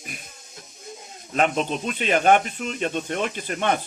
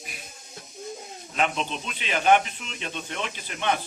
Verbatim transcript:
Λαμποκοπούσε η αγάπη σου για το Θεό και σε εμάς.